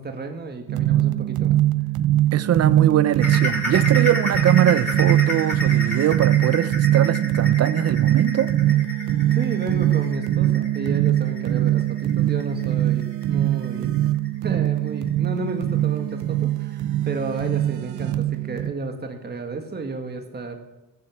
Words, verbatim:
terreno y caminamos un poquito más. Es una muy buena elección. ¿Ya has traído alguna cámara de fotos o de video para poder registrar las instantáneas del momento? Sí, vengo con mi esposa y ella se va a encargar de las fotitos. Yo no soy muy... Eh, muy no, no me gusta tomar muchas fotos, pero a ella sí le encanta, así que ella va a estar encargada de eso y yo voy a estar